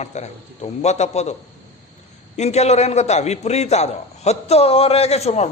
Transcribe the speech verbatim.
ಮಾಡ್ತಾರೆ. ತುಂಬ ತಪ್ಪದು. ಇನ್ನು ಕೆಲವ್ರು ಏನು ಗೊತ್ತಾ, ವಿಪರೀತ ಅದು ಹತ್ತುವರೆಗೆ ಶುರು ಮಾಡ್ಬೋದು.